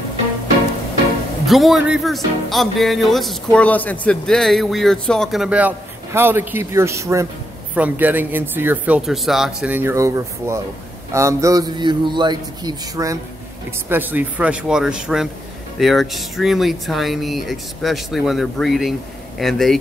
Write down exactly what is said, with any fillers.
Good morning, Reefers. I'm Daniel, this is Corliss, and today we are talking about how to keep your shrimp from getting into your filter socks and in your overflow. Um, those of you who like to keep shrimp, especially freshwater shrimp, they are extremely tiny, especially when they're breeding, and they